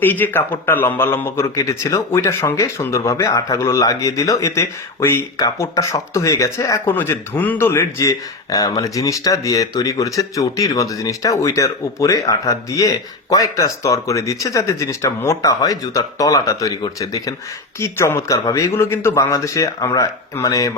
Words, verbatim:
এই যে কাপড়টা লম্বা লম্বা করে কেটেছিল ওইটার সঙ্গে সুন্দরভাবে আঠাগুলো লাগিয়ে দিল, এতে ওই কাপড়টা শক্ত হয়ে গেছে। এখন ওই যে ধুন্দলের যে মানে জিনিসটা দিয়ে তৈরি করেছে চটির মতো জিনিসটা, ওইটার উপরে আঠা দিয়ে কয়েকটা স্তর করে দিচ্ছে যাতে জিনিসটা মোটা হয়, জুতার তলাটা তৈরি করছে। দেখেন কি চমৎকার ভাবে। এগুলো কিন্তু বাংলাদেশে আমরা মানে